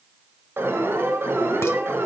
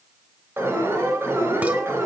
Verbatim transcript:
(no speech)